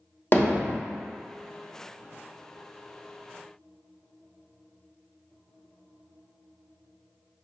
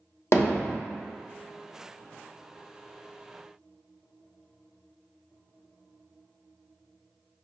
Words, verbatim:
(no speech)